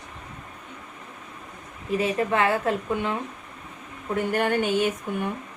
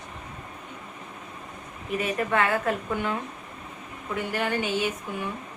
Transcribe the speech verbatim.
ఇదైతే బాగా కలుపుకున్నాం. ఇప్పుడు ఇందులోనే నెయ్యి వేసుకున్నాం.